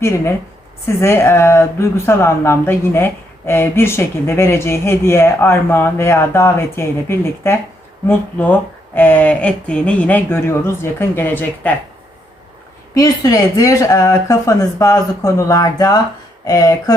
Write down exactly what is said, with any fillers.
birinin size e, duygusal anlamda yine e, bir şekilde vereceği hediye, armağan veya davetiye ile birlikte mutlu e, ettiğini yine görüyoruz yakın gelecekte. Bir süredir e, kafanız bazı konularda e,